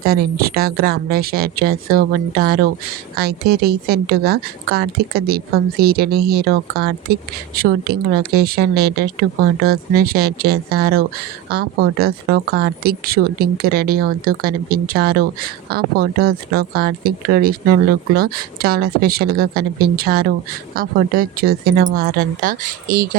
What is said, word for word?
తన ఇన్స్టాగ్రామ్లో షేర్ చేస్తూ ఉంటారు. అయితే రీసెంట్గా కార్తీక దీపం serial hero Karthik shooting location latest ఫొటోస్ను share చేశారు. ఆ ఫొటోస్లో కార్తీక్ షూటింగ్కి రెడీ అవుతూ కనిపించారు. ఆ ఫొటోస్లో కార్తీక్ ట్రెడిషనల్ లుక్లో చాలా స్పెషల్గా కనిపించారు. ఆ ఫొటోస్ చూసిన వారంతా ఈగ